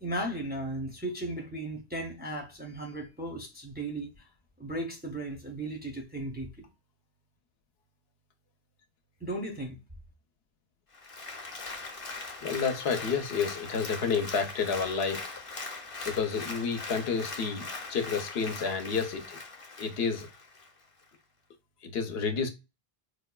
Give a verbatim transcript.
Imagine uh, switching between ten apps and one hundred posts daily breaks the brain's ability to think deeply. Don't you think? Well, that's right. Yes, yes, it has definitely impacted our life because we continuously check the screens, and yes, it it is it is reduced